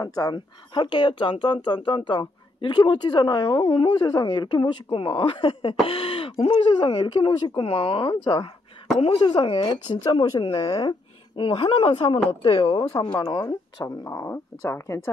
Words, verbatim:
짠 할게요. 짠짠짠짠짠. 이렇게 멋지잖아요. 어머 세상에 이렇게 멋있구만. 어머 세상에 이렇게 멋있구만. 자, 어머 세상에 진짜 멋있네. 음, 하나만 사면 어때요? 삼만 원. 참나. 자, 괜찮